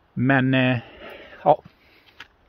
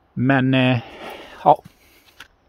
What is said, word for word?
Men eh, ja,